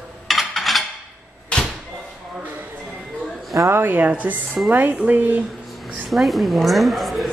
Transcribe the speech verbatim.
Oh yeah, just slightly, slightly warm.